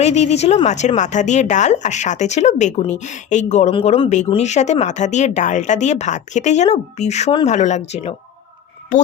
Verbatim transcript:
দিয়ে দিয়েছিল মাছের মাথা দিয়ে ডাল আর সাথে ছিল বেগুনি। এই গরম গরম বেগুনির সাথে মাথা দিয়ে ডালটা দিয়ে ভাত খেতে যেন ভীষণ ভালো লাগছিল।